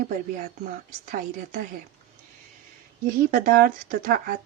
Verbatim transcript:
पर भी आत्मा स्थायी रहता है। यही पदार्थ तथा